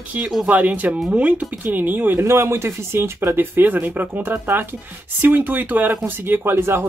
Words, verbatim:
que o variante é muito pequenininho, ele não é muito eficiente para defesa nem para contra-ataque. Se o intuito era conseguir equalizar a